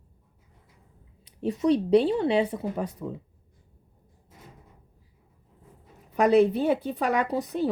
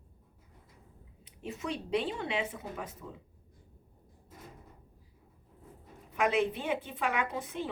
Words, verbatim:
E fui bem honesta com o pastor. Falei, vim aqui falar com o senhor.